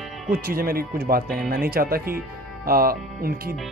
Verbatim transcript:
कुछ चीज़ें मेरी कुछ बातें हैं, मैं नहीं चाहता कि आ, उनकी